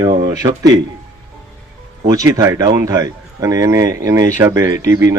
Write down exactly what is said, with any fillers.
શક્તિ ઓછી થાય, ડાઉન થાય અને એને એને હિસાબે ટીબી